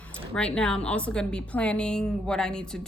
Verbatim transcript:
Right now, I'm also going to be planning what I need to